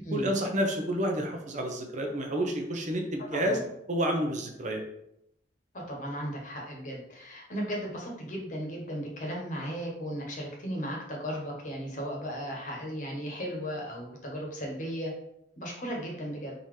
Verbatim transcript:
يقول إمم. ينصح نفسه يقول الواحد يحافظ على الذكريات وما يحاولش يخش يند بجهاز هو عامله بالذكريات. آه طبعًا عندك حق بجد. أنا بجد اتبسطت جدًا، جدًا بالكلام معاك وإنك شاركتني معاك تجاربك يعني سواء بقى ح يعني حلوة أو تجارب سلبية، باشكرك جدًا بجد.